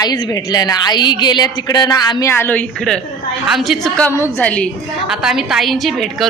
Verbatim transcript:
आईच भेटल्या ना, आई गेल्या तिकडं ना, आम्ही आलो इकडं, आमची चुकामुक झाली. आता आम्ही ताईंची भेट करू.